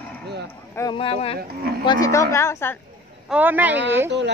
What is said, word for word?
เออเมื่อเมื่อคนสิตกแล้วสันโอ้แม่อี